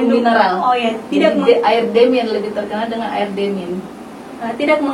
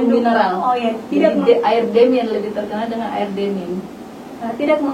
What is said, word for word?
mineral. Oh ya, tidak, tidak air Demin, lebih terkenal dengan air Demin. Nah, tidak